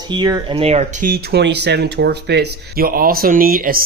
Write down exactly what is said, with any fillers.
here, and they are T twenty-seven Torx bits. You'll also need a